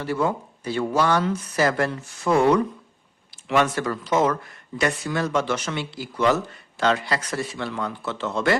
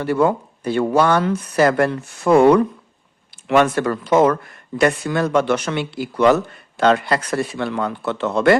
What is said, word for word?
দেব এই যে one seven four one seven four decimal বা দশমিক ইকুয়াল তার হেক্সাডেসিমেল মান কত হবে